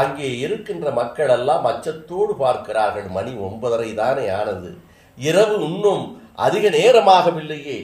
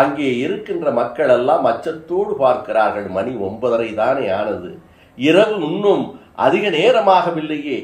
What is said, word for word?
அங்கே இருக்கின்ற மக்கள் எல்லாம் அச்சத்தோடு பார்க்கிறார்கள். மணி ஒன்பதரை தானே ஆனது, இரவு இன்னும் அதிக நேரமாகவில்லையே,